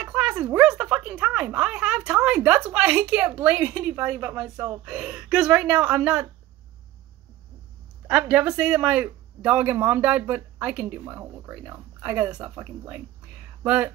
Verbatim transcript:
classes. Where's the fucking time? I have time. That's why I can't blame anybody but myself. Because right now I'm not, I'm devastated that my dog and mom died, but I can do my homework right now. I gotta stop fucking playing. But